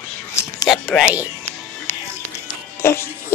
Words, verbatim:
Separate.